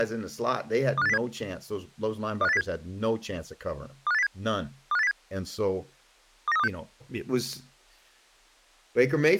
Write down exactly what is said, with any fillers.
guys in the slot, they had no chance. Those those linebackers had no chance at covering them. None. And so, you know, it was Baker Mayfield.